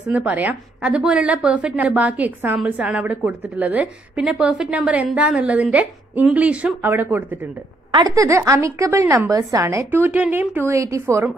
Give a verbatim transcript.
എന്ന് പറയാം. അതുപോലുള്ള പെർഫെക്റ്റ് നമ്പർ ബാക്കി എക്സാമ്പിൾസ് ആണ് അവിടെ കൊടുത്തിട്ടുള്ളത്. പിന്നെ പെർഫെക്റ്റ് നമ്പർ എന്താന്നുള്ളതിന്റെ ഇംഗ്ലീഷും അവിടെ കൊടുത്തിട്ടുണ്ട്. അടുത്തത് അമിക്കബിൾ നമ്പേഴ്സ് ആണ്. ടു ട്വന്റിയും ടു എയ്റ്റി ഫോറും